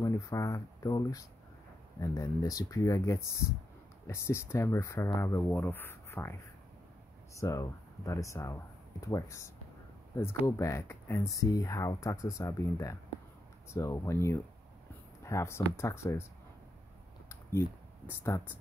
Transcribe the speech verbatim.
twenty-five dollars, and then the superior gets a system referral reward of five. So that is how it works. Let's go back and see how taxes are being done. So when you have some taxes, you start